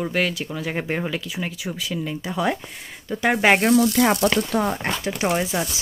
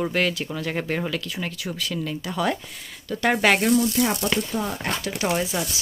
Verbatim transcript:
করবে, যে কোনো জায়গায় বের হলে কিছু না কিছু সে নিতে হয়। তো তার ব্যাগের মধ্যে আপাতত একটা টয়েস আছে।